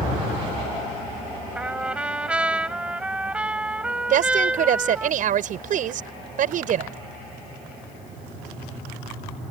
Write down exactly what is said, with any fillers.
Destin could have set any hours he pleased, but he didn't.